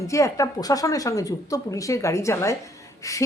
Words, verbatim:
যে একটা প্রশাসনের সঙ্গে যুক্ত, পুলিশের গাড়ি চালায়,